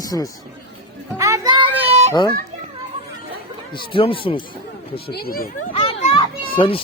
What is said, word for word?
Siz? Ha? İstiyor musunuz? Teşekkür ederim. Sen